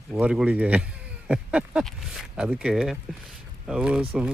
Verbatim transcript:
ಓರ್ಗಳಿಗೆ ಅದಕ್ಕೆ ಅವು ಸುಮ್